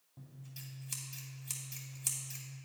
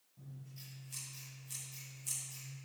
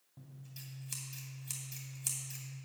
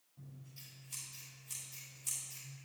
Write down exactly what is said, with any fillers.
(no speech)